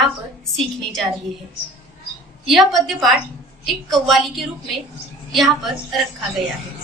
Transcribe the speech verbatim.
यहाँ पर सीखने जा रहे हैं। यह पद्य पाठ एक कव्वाली के रूप में यहाँ पर रखा गया है।